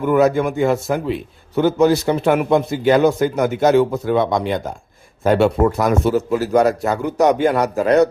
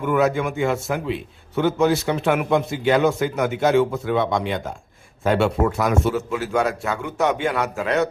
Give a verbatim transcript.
ગૃહ રાજ્યમંત્રી Harsh Sanghavi, Surat police commissioner Anupamsinh Gehlot સહિતના અધિકારીઓ ઉપસ્થિત રહેવા પામ્યા હતા. સાયબર ફ્રોડ સામે સુરત પોલીસ દ્વારા જાગૃતતા અભિયાન હાથ ધરાયો.